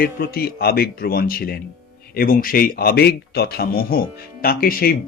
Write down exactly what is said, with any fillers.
এর প্রতি আবেগপ্রবণ ছিলেন এবং সেই আবেগ তথা মোহ তাকে সেই